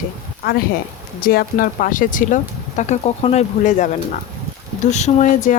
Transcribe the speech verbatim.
আর হ্যাঁ, যে আপনার পাশে ছিল তাকে কখনোই ভুলে যাবেন না। দুঃসময়ে যে